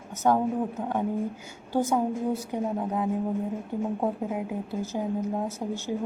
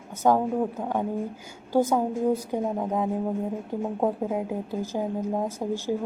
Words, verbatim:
sound होतं आणि तो साऊंड यूज केला ना गाणे वगैरे की मग कॉपीराईट येतो चॅनलला, असा विषय